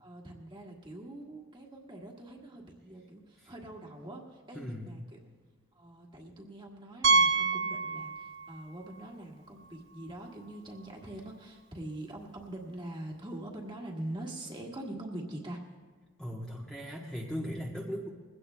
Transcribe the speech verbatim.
Ờ, thành ra là kiểu cái vấn đề đó tôi thấy nó hơi bị ờ, kiểu hơi đau đầu á. Cái Ừ. chuyện mà kiểu ờ, tại vì tôi nghe ông nói là ông cũng định là ờ, qua bên đó làm một công việc gì đó kiểu như trang trải thêm á, thì ông ông định là thường ở bên đó là nó sẽ có những công việc gì ta? Ừ, thật ra á thì tôi nghĩ là đất nước